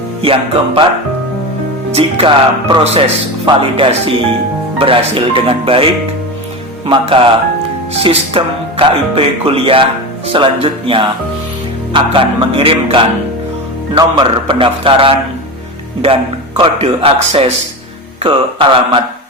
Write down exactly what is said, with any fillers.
Yang keempat, jika proses validasi berhasil dengan baik, maka sistem K I P kuliah selanjutnya akan mengirimkan nomor pendaftaran dan kode akses ke alamat